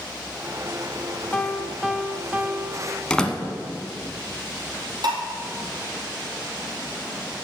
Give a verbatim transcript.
(no speech)